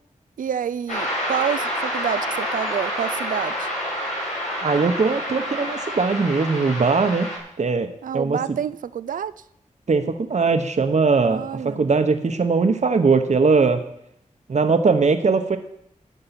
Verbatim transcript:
E aí, qual faculdade que você tá agora? Qual cidade? Aí eu tô, tô aqui na minha cidade mesmo, em Urbá, né? É, Ah, é o uma, Bar ci- tem faculdade? tem faculdade, chama, a Olha, faculdade aqui chama Unifago, que ela, na nota MEC, ela foi